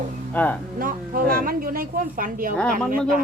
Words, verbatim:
เนาะเพราะว่ามันอยู่ในความฝันเดียวกัน